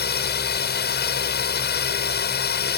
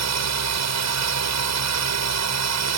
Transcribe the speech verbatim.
(no speech)